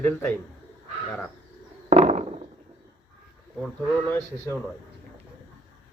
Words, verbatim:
Middle time গারাপ, প্রথমেও নয় শেষেও নয়।